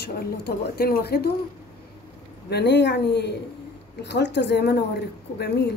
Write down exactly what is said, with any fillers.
ما شاء الله طبقتين واخدهم بانيه، يعني الخلطه زي ما انا وريتكم جميله.